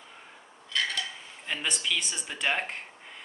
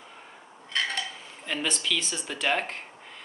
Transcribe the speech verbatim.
And this piece is the deck.